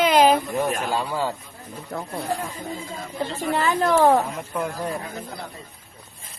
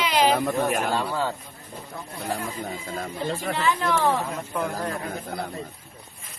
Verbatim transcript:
Salamat. Salamat. Sinalo. Salamat po, sir.